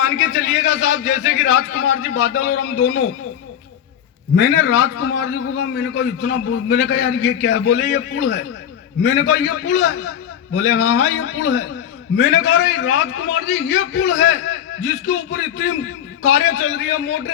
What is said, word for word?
मान के चलिएगा साहब, जैसे कि राजकुमार जी बादल और हम दोनों, मैंने राजकुमार जी को कहा, मैंने कहा इतना, मैंने कहा यार ये क्या है? बोले ये पुल है। मैंने कहा ये पुल है? बोले हाँ हाँ ये पुल है। मैंने कहा राजकुमार जी ये पुल है जिसके ऊपर इतनी कार्य चल रही है, मोटर